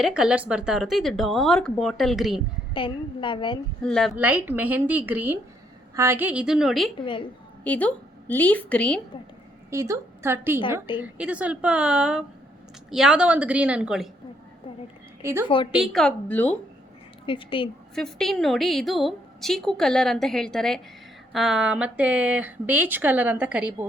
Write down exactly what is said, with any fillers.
ಬೇರೆ ಕಲರ್ಸ್ ಬರ್ತಾ ಇರುತ್ತೆ. ಇದು dark bottle green, ten eleven light mehndi green, ಹಾಗೆ ಇದು ನೋಡಿ ಇದು ಲೀಫ್ ಗ್ರೀನ್, ಇದು ಥರ್ಟೀನ್, ಇದು ಸ್ವಲ್ಪ ಯಾವುದೋ ಒಂದು ಗ್ರೀನ್ ಅನ್ಕೊಳ್ಳಿ, ಇದು ಪೀಕಾಕ್ ಬ್ಲೂ, ಫಿಫ್ಟೀನ್ ಫಿಫ್ಟೀನ್ ನೋಡಿ ಇದು ಚೀಕು ಕಲರ್ ಅಂತ ಹೇಳ್ತಾರೆ, ಮತ್ತು ಬೇಜ್ ಕಲರ್ ಅಂತ ಕರಿಬೋದು.